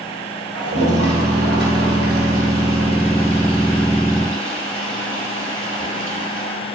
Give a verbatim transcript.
(no speech)